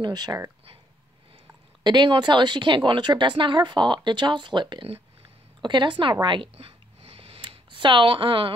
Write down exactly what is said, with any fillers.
New shirt. It ain't gonna tell her she can't go on a trip. That's not her fault that y'all slipping. Okay, that's not right. So, um,